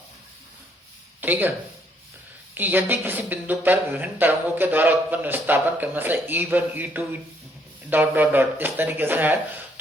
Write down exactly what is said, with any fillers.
ठीक है, कि यदि किसी बिंदु पर विभिन्न तरंगों के द्वारा उत्पन्न विस्थापन क्रमशः E one, E to, dot dot dot इस तरीके से है